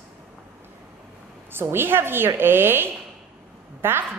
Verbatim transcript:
So we have here a bath